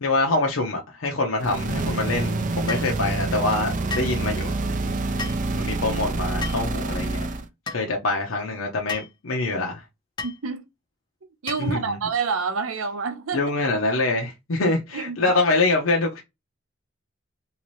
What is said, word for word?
เรียกว่าห้องประชุมอ่ะให้คนมาทำให้คนมาเล่นผมไม่เคยไปนะแต่ว่าได้ยินมาอยู่มีโปรโมทมาเข้าหูอะไรเงี้ยเคยแต่ไปครั้งหนึ่งแล้วแต่ไม่ไม่มีเวลายุ่งขนาดนั้นเลยเหรอมัธยมอ่ะยุ่งขนาดนั้นเลยเราต้องไปเล่นกับเพื่อนทุก